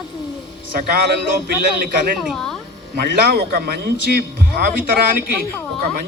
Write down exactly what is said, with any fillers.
సకాలంలో పిల్లల్ని కనండి. మళ్ళా ఒక మంచి భావితరానికి ఒక మంచి